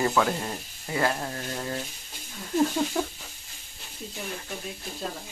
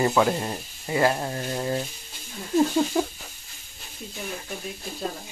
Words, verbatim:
नहीं पड़े हैं। चलो तो देख के चला।